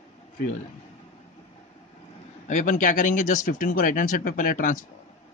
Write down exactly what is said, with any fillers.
Free हो जाएगा। अभी अपन क्या करेंगे, जस्ट फिफ्टीन को राइट हैंड साइड पे पहले ट्रांस